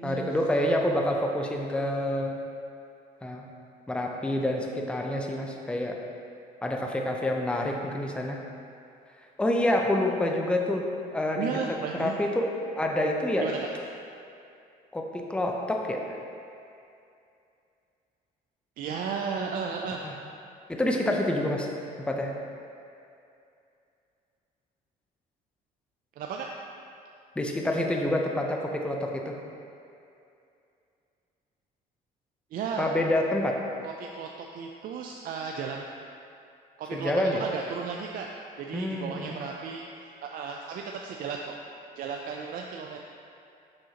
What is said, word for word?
Hari kedua kayaknya aku bakal fokusin ke uh, Merapi dan sekitarnya sih Mas. Kayak ada kafe-kafe yang menarik mungkin di sana. Oh iya, aku lupa juga tuh uh, di Ya, dekat Merapi tuh ada itu ya gimana? kopi klotok ya. Ya, ah, ah. Itu di sekitar situ juga Mas tempatnya. Kenapa Kak? Di sekitar situ juga tempatnya kopi klotok itu. Ya, Apa beda tempat? kopi klotok itu uh, jalan kopi klotok Sejalan itu ya? agak turun lagi Kak. Jadi di bawahnya Hmm. Merapi, uh, uh, tapi tetap sejalan kok. Jalan Kaliuran kilometer